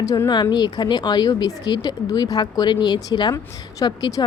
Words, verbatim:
জন্য আমি এখানে অরিও বিস্কিট দুই ভাগ করে নিয়েছিলাম। সব কিছু